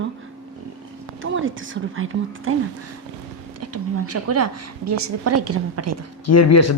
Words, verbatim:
তোমারই তো ছোট ভাইয়ের মতো, তাই না? একটা মীমাংসা করে বিয়ের সাথে পরে গ্রামে পাঠাই দাও। কি এর বিয়ের